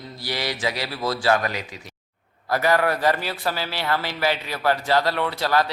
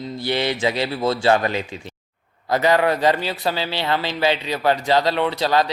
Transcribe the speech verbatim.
ये जगह भी बहुत ज़्यादा लेती थी। अगर गर्मियों के समय में हम इन बैटरियों पर ज़्यादा लोड चला